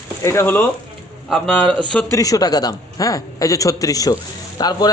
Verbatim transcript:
এটা হলো আপনার ছত্রিশশো টাকা দাম। হ্যাঁ, এই যে ছত্রিশশো। তারপরে